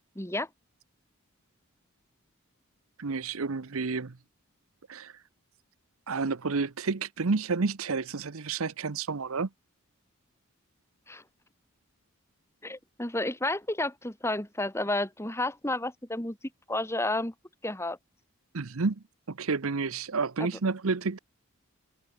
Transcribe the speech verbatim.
Ja. Bin ich irgendwie. Aber in der Politik bin ich ja nicht tätig, sonst hätte ich wahrscheinlich keinen Song, oder? Also ich weiß nicht, ob du Songs hast, aber du hast mal was mit der Musikbranche am Hut gehabt. Mhm. Okay, bin ich. Aber bin ich Also in der Politik?